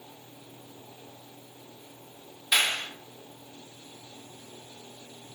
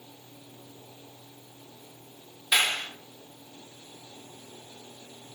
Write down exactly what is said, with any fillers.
(no speech)